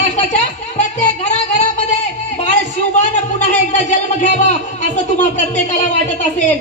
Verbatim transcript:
महाराष्ट्राच्या प्रत्येक घराघरामध्ये बाळ शिवबानं पुन्हा एकदा जन्म घ्यावा असं तुम्हा प्रत्येकाला वाटत असेल.